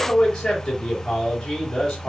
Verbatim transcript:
So accepted the apology, thus